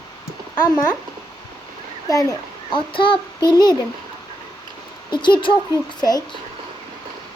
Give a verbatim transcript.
Ama yani atabilirim. iki çok yüksek.